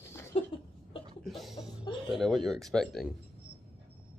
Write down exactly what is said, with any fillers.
Don't know what you're expecting.